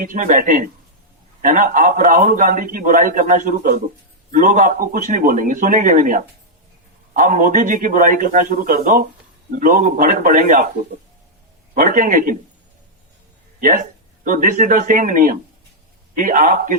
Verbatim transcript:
बीच में बैठे हैं, है ना, आप राहुल गांधी की बुराई करना शुरू कर दो, लोग आपको कुछ नहीं बोलेंगे, सुनेंगे भी नहीं आप। आप मोदी जी की बुराई करना शुरू कर दो, लोग भड़क पड़ेंगे आपके ऊपर, भड़केंगे कि नहीं? यस, तो दिस इज द सेम नियम कि आप